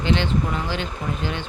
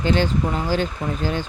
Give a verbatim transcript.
Tres spun, angore spun, cere